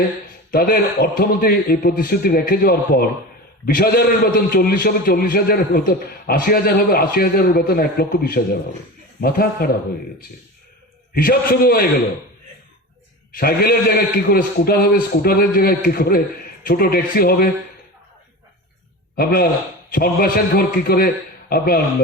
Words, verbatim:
তাদের অর্থমন্ত্রী এই প্রতিশ্রুতি রেখে যাওয়ার পর বিশ হাজারের বেতন চল্লিশ হবে, চল্লিশ হাজারের বেতন আশি হাজার হবে, আশি হাজারের বেতন এক লক্ষ বিশ হাজার হবে। মাথা খারাপ হয়ে গেছে, হিসাব শুরু হয়ে গেল। সাইকেলের জায়গায় কি করে স্কুটার হবে, স্কুটারের জায়গায় কি করে ছোট ট্যাক্সি হবে, আপনার ছট বাসের ঘর কি করে আপনার